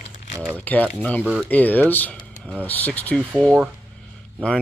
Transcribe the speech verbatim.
Uh, the cat number is uh, six two four nine